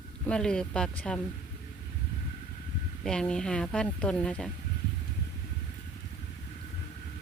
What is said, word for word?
มะลือปากชำแดงนี่หาพันต้นนะจ๊ะ